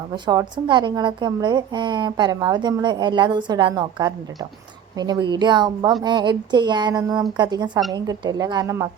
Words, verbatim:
അപ്പോൾ ഷോർട്സും കാര്യങ്ങളൊക്കെ നമ്മൾ പരമാവധി നമ്മൾ എല്ലാ ദിവസവും ഇടാൻ നോക്കാറുണ്ട് കേട്ടോ. പിന്നെ വീഡിയോ ആകുമ്പം എഡിറ്റ് ചെയ്യാനൊന്നും നമുക്കധികം സമയം കിട്ടില്ല, കാരണം മക്ക